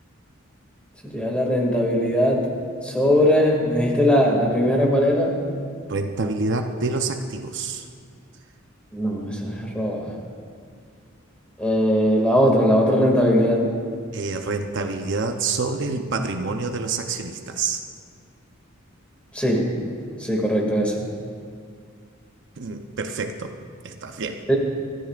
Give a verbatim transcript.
Sería la rentabilidad sobre, me dijiste la, la primera, ¿cuál era? Rentabilidad de los activos. No, eso es roba. Eh, la otra, la otra rentabilidad. Eh, rentabilidad sobre el patrimonio de los accionistas. Sí, sí, correcto, eso. Mm, Perfecto, estás bien. Sí.